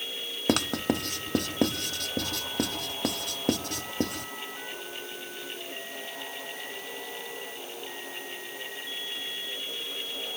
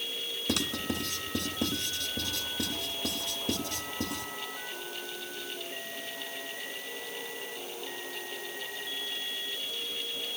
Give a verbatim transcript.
(no speech)